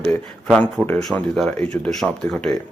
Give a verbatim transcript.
ফ্রাঙ্কফুর্টের সন্ধি দ্বারা এই যুদ্ধের সমাপ্তি ঘটে।